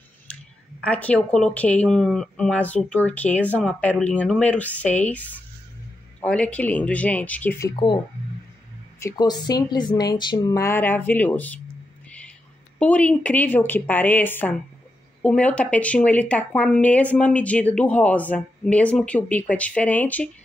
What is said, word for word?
Aqui eu coloquei um, um azul turquesa, uma pérolinha número seis. Olha que lindo, gente, que ficou. Ficou simplesmente maravilhoso. Por incrível que pareça, o meu tapetinho, ele tá com a mesma medida do rosa. Mesmo que o bico é diferente,